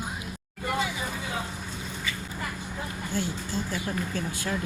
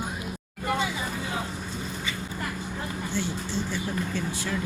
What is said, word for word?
Ay, ito, teka, may pinasya.